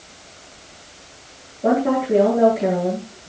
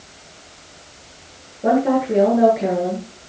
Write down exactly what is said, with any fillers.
Fun fact we all know, Carolyn.